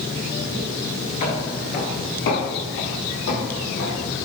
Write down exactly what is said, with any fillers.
(no speech)